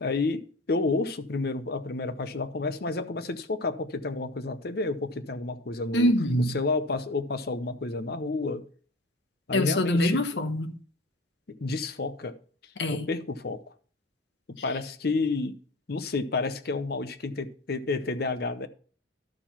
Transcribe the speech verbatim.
Aí eu ouço primeiro, a primeira parte da conversa, mas eu começo a desfocar, porque tem alguma coisa na T V, ou porque tem alguma coisa no, no Uhum. celular, ou passo, ou passo alguma coisa na rua. Aí Eu sou da mesma realmente forma. desfoca. Eu É. perco o foco. Parece que, não sei, parece que é um mal de quem tem tem- tem T D A H, né?